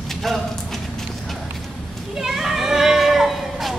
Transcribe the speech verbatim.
Oh.